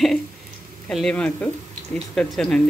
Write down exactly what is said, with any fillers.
కల్లీమాకు తీసుకొచ్చానండి.